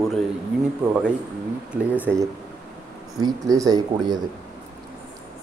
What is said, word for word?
ஒரு இனிப்பு வகை வீட்டிலேயே செய்ய வீட்டிலேயே செய்யக்கூடியது.